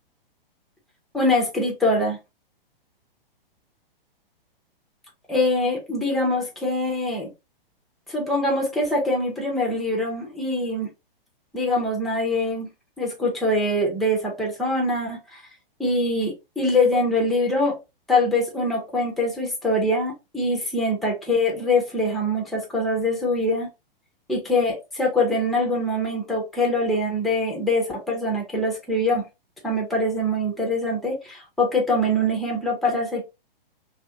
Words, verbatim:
Una escritora. Eh, digamos que, supongamos que saqué mi primer libro y, digamos, nadie escuchó de, de esa persona y, y leyendo el libro, tal vez uno cuente su historia y sienta que refleja muchas cosas de su vida y que se acuerden en algún momento que lo lean de, de esa persona que lo escribió. O sea, me parece muy interesante o que tomen un ejemplo para seguir